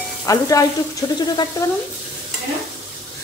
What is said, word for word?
আলুটা একটু ছোট ছোট কাটতে পারো না?